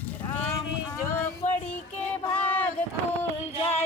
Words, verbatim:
मेरी झोपड़ी के भाग खुल जाए।